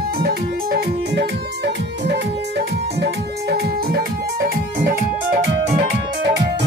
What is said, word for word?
(no speech)